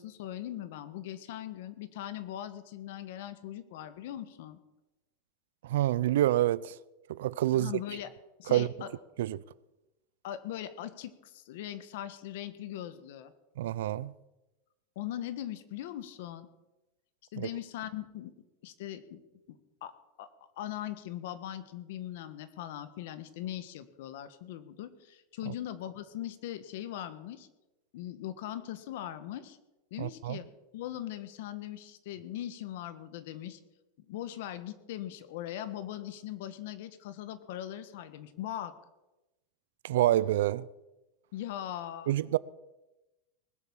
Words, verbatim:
söyleyeyim mi ben? Bu geçen gün bir tane Boğaziçi'nden gelen çocuk var biliyor musun? Hı, biliyorum evet. Çok akıllı, Ha zeki, böyle şey a- karizmatik çocuk. a- böyle açık renk saçlı, renkli gözlü. Aha. Ona ne demiş biliyor musun? İşte Evet. demiş sen işte a- a- anan kim, baban kim bilmem ne falan filan işte ne iş yapıyorlar şudur budur. Çocuğun da babasının işte şeyi varmış, lokantası varmış. Demiş Aha. ki oğlum demiş sen demiş işte ne işin var burada demiş. Boş ver git demiş oraya babanın işinin başına geç kasada paraları say demiş. Bak Vay be. ya Çocuk